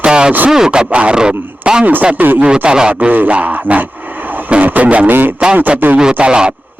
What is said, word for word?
ต่อสู้กับอารมณ์ตั้งสติอยู่ตลอดเวลานะเป็นอย่างนี้ตั้งสติอยู่ตลอด